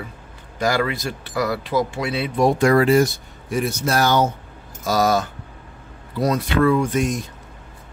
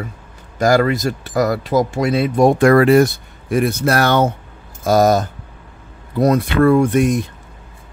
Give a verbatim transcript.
Batteries at uh, twelve point eight volt. There it is. It is now uh, going through the